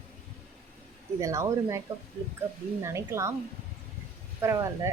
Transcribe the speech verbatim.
இதெல்லாம் ஒரு makeup look அப்படின்னு நினைக்கலாம். பரவாயில்ல.